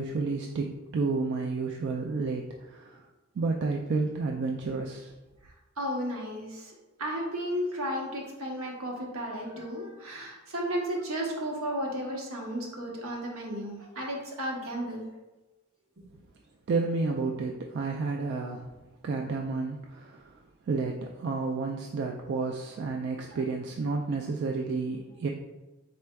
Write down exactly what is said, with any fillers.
Usually stick to my usual late, but I felt adventurous. Oh, nice. I have been trying to expand my coffee palette too. Sometimes I just go for whatever sounds good on the menu, and it's a gamble. Tell me about it. I had a cardamom led uh, once that was an experience, not necessarily